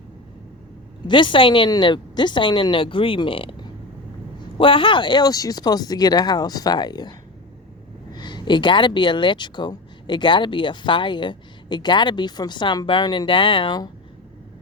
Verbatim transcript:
This ain't in the this ain't in the agreement. Well, how else you supposed to get a house fire? It gotta be electrical. It gotta be a fire. It gotta be from something burning down.